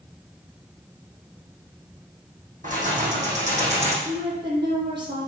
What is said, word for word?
You have been there, Marcel?